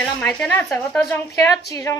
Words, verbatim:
那买点那这个都用铁器用。